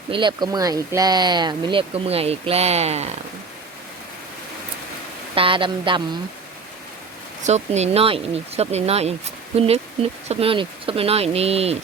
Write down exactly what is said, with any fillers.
มีเล็บก็เมื่อยอีกแล้วมีเล็บก็เมื่อยอีกแล้วตาดำดำซบนิดน้อยนี่ซบนิดน้อยนี่พึ่งนึกนึกซบนิดน้อยนี่ซบนิดน้อยนี่